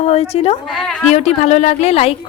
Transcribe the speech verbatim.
হয়েছিল। ভিডিওটি ভালো লাগলে লাইক